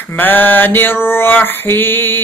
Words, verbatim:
الرحمن الرحيم